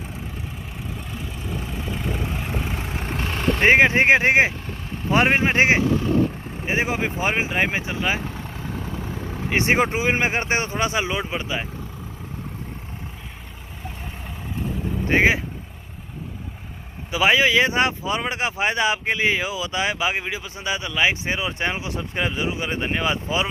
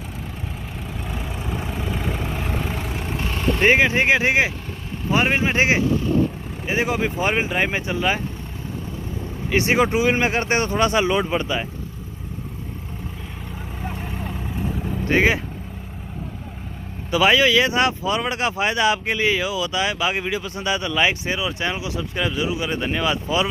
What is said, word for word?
ठीक है ठीक है ठीक है, फोर व्हील में ठीक है। ये देखो अभी फोर व्हील ड्राइव में चल रहा है, इसी को टू व्हील में करते हैं तो थोड़ा सा लोड बढ़ता है। ठीक है, तो भाइयों ये था फॉरवर्ड का फ़ायदा, आपके लिए ये होता है। बाकी वीडियो पसंद आए तो लाइक शेयर और चैनल को सब्सक्राइब जरूर करें। धन्यवाद। फॉरवर्ड